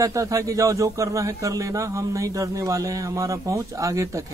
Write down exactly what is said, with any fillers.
कहता था कि जाओ जो करना है कर लेना, हम नहीं डरने वाले हैं, हमारा पहुंच आगे तक है।